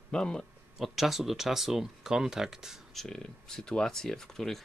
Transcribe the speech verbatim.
Mam od czasu do czasu kontakt czy sytuacje, w których